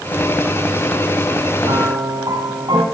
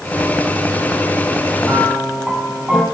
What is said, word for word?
(no speech)